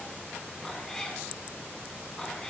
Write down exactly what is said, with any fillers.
(no speech)